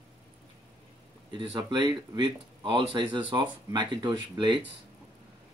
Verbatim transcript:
It is supplied with all sizes of Macintosh blades.